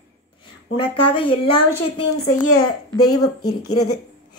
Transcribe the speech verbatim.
உனக்காக எல்லா விஷயத்தையும் செய்ய தெய்வம் இருக்கிறது.